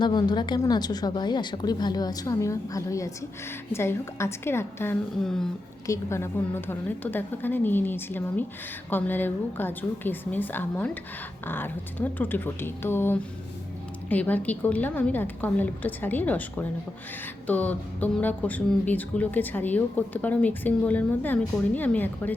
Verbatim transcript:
না বন্ধুরা, কেমন আছো সবাই? আশা করি ভালো আছো, আমিও ভালোই আছি। যাই হোক, আজকের একটা কেক বানাবো অন্য ধরনের। তো দেখো, এখানে নিয়ে নিয়েছিলাম আমি কমলা লেবু, কাজু, কিশমিশ, আমন্ড আর হচ্ছে তোমার টুটি ফুটি। তো এবার কি করলাম, আমি আগে কমলা লেবুটা ছাড়িয়ে রস করে নেব। তো তোমরা বীজগুলোকে ছাড়িয়েও করতে পারো মিক্সিং বোলের মধ্যে, আমি করিনি, আমি একবারে